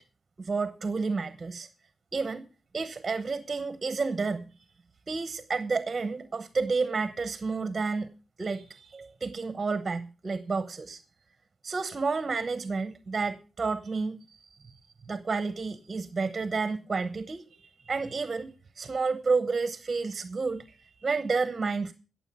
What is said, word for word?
what truly matters. Even if everything isn't done, peace at the end of the day matters more than like ticking all back like boxes. So small management that taught me the quality is better than quantity, and even small progress feels good when done mindfully.